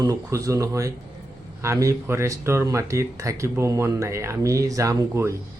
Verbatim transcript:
নোখোজো নহয়। আমি ফৰেষ্টৰ মাটিত থাকিব মন নাই, আমি যামগৈ।